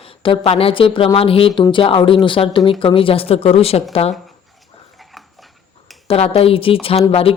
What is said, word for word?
तर पाण्याचे प्रमाण हे तुमच्या आवडीनुसार तुम्ही कमी जास्त करू शकता। तर आता हिची छान बारीक